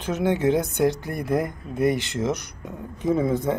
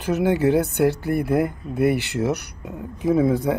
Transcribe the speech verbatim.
Türüne göre sertliği de değişiyor. Günümüzde